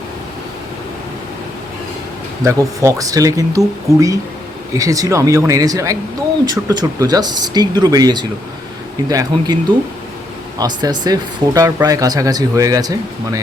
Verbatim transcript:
দেখো ফক্সটেলে কিন্তু কুড়ি এসেছিলো, আমি যখন এনেছিলাম একদম ছোট্ট ছোট্ট জাস্ট স্টিক দুটো বেরিয়েছিল, কিন্তু এখন কিন্তু আস্তে আস্তে ফোটার প্রায় কাছাকাছি হয়ে গেছে, মানে